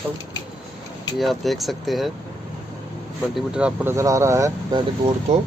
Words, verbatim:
ये आप देख सकते हैं, मल्टीमीटर आपको नज़र आ रहा है। मैंने बोर्ड को